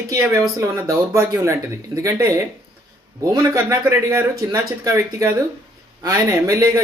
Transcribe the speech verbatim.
రాజకీయ వ్యవస్థలో ఉన్న దౌర్భాగ్యం లాంటిది. ఎందుకంటే భూమన కరుణాకర్ రెడ్డి గారు చిన్న చిత్కా వ్యక్తి కాదు. ఆయన ఎమ్మెల్యేగా